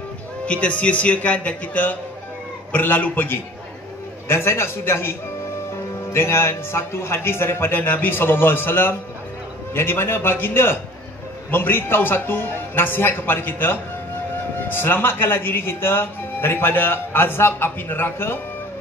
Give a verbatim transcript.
kita sia-siakan dan kita berlalu pergi. Dan saya nak sudahi dengan satu hadis daripada Nabi sallallahu alaihi wasallam, yang di mana baginda memberitahu satu nasihat kepada kita. Selamatkanlah diri kita daripada azab api neraka